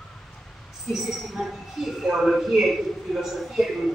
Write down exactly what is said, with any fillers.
στη συστηματική θεολογία και τη φιλοσοφία του